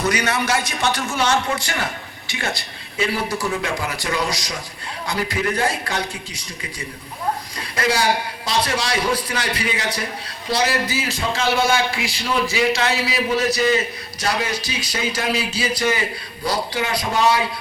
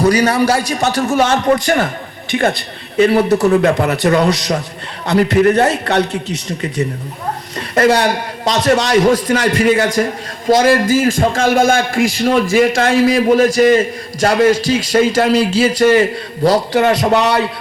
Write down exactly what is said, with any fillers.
হরিনাম গাইছি, পাথরগুলো আর পড়ছে না, ঠিক আছে, এর মধ্যে কোনো ব্যাপার আছে, রহস্য আছে, আমি ফিরে যাই, কালকে কৃষ্ণকে জেনে নেব। এবার পাঁচে ভাই হস্তিনায় ফিরে গেছে। পরের দিন সকালবেলা কৃষ্ণ যে টাইমে বলেছে যাবে ঠিক সেই টাইমে গিয়েছে। ভক্তরা সবাই